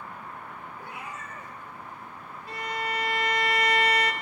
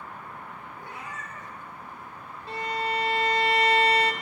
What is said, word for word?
(no speech)